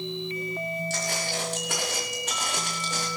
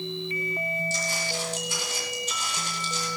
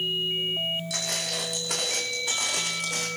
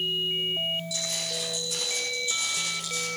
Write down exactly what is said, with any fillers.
(no speech)